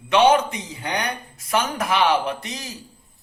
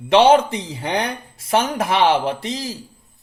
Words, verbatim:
दौड़ती हैं संध्यावती।